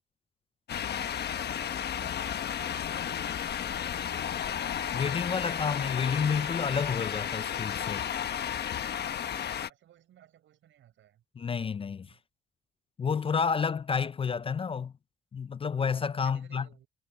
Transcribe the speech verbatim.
Wedding वाला काम नहीं, वेडिंग बिल्कुल अलग हो जाता है स्कूल से। अच्छा वो इसमें अच्छा वो इसमें नहीं आता है। नहीं नहीं, वो थोड़ा अलग टाइप हो जाता है ना वो, मतलब वैसा काम यानी इधर प्लान।